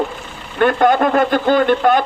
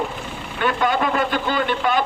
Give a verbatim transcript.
నీ పాప బతుకు నీ పాప